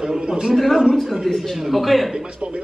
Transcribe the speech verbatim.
Eu tenho que treinar muito escanteio esse time. Qual que é?